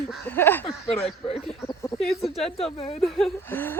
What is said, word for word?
But he's a gentleman.